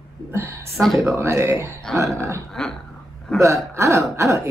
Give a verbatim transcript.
Some people maybe, I don't know, but I don't, I don't eat